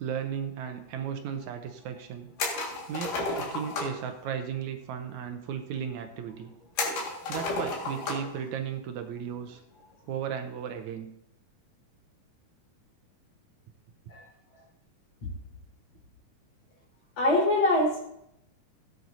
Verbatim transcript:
learning, and emotional satisfaction make cooking a surprisingly fun and fulfilling activity. That's why we keep returning to the videos over and over again. I realize